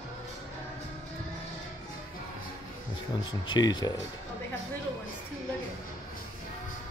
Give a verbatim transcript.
Wisconsin cheesehead. Oh, they have little ones too, look at it.